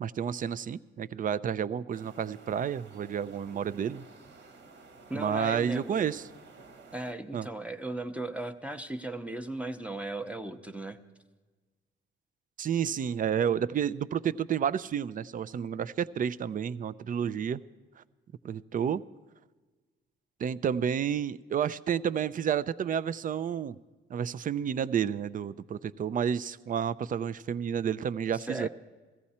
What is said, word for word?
Mas tem uma cena assim, né, que ele vai atrás de alguma coisa na casa de praia, vai de alguma memória dele. Não, mas é, é, eu conheço. É, então, ah. é, eu lembro, eu, eu até achei que era o mesmo, mas não, é, é outro, né? Sim, sim, é, é porque do Protetor tem vários filmes, né? Se não me engano, acho que é três também, é uma trilogia do Protetor. Tem também, eu acho que tem também, fizeram até também a versão, a versão feminina dele, né? Do, do Protetor, mas com a protagonista feminina dele também já fizeram.